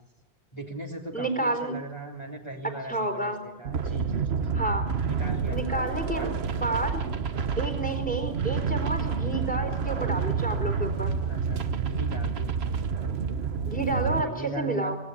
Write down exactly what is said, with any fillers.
दिखने से तो काफी अच्छा निकाल लग रहा है, मैंने पहली बार अच्छा ऐसा होगा। गणेश देखा है। जी जी जी जी। हाँ, निकाल लिया मैंने। निकालने के बाद एक नहीं नहीं एक चम्मच घी का इसके ऊपर डालो, चावलों के ऊपर। अच्छा, घी डाल दूँ? घी डालो और घी अच्छे से डालने के मिलाओ। बाद